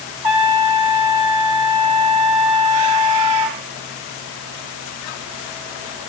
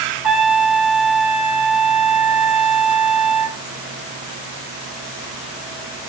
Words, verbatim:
(no speech)